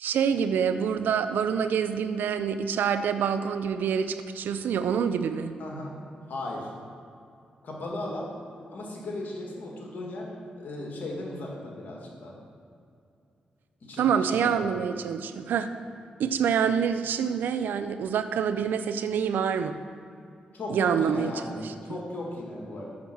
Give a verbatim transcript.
Şey gibi burada Varuna Gezgin'de hani içeride balkon gibi bir yere çıkıp içiyorsun ya onun gibi mi? Aha. Hayır. Kapalı alan ama sigara içeceksin, oturduğun yer e, şeyden uzakta birazcık daha. Tamam şeyi İçebileceğin yer. anlamaya çalışıyorum. Heh. İçmeyenler için de yani uzak kalabilme seçeneği var mı? Çok diye yok yine anlamaya ya. çalıştım. Çok yok yine bu arada.